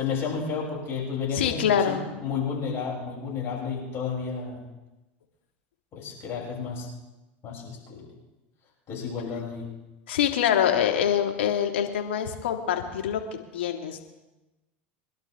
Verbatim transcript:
Se me hacía muy feo porque pues venía Sí, con una claro. situación muy vulnera muy vulnerable y todavía, pues, crearles más más, este, desigualdad ahí. Sí, claro, eh, eh, el, el tema es compartir lo que tienes.